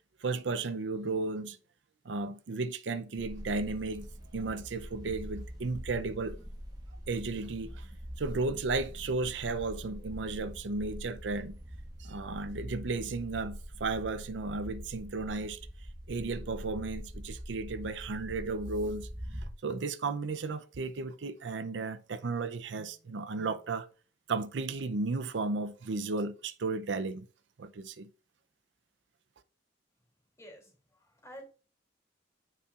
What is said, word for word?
first person view drones, uh, which can create dynamic, immersive footage with incredible agility. So drones light shows have also emerged as a major trend, uh, and replacing uh, fireworks, you know, uh, with synchronized aerial performance, which is created by hundreds of drones. So this combination of creativity and uh, technology has, you know, unlocked a completely new form of visual storytelling. What do you see? Yes, I